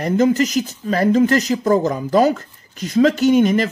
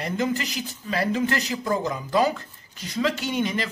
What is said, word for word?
ما عندهم حتى شي ما عندهم حتى شي بروغرام. دونك كيف ما كاينين هنا